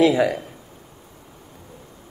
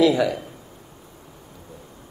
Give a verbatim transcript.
नहीं है।